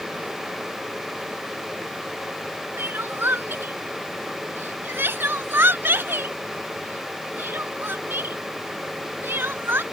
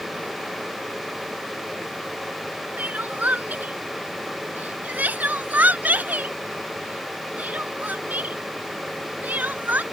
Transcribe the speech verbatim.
(no speech)